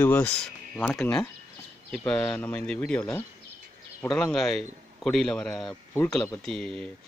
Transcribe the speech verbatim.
Viewers வணக்கங்க. இப்போ நம்ம இந்த வீடியோவில் புடலங்காய் கொடியில் வர புழுக்களை பற்றி